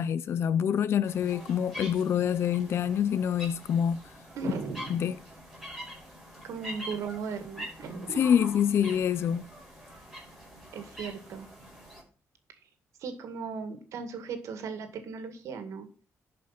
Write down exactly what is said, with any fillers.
O sea, burro ya no se ve como el burro de hace veinte años, sino es como de... Como un burro moderno. Sí, sí, sí, eso. Es cierto. Sí, como tan sujetos a la tecnología, ¿no?